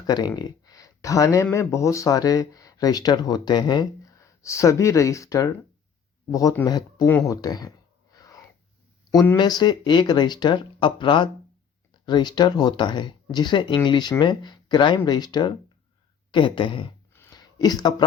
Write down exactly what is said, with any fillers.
करेंगे। थाने में बहुत सारे रजिस्टर होते हैं। सभी रजिस्टर बहुत महत्वपूर्ण होते हैं। उनमें से एक रजिस्टर अपराध रजिस्टर होता है, जिसे इंग्लिश में क्राइम रजिस्टर कहते हैं। इस अपराध